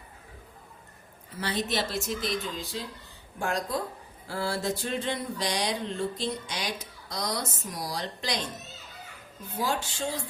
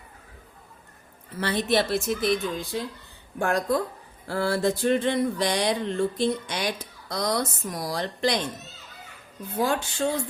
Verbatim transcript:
માહિતી આપે છે તે જોઈએ છે બાળકો. The children were looking at a small plane. Vote shows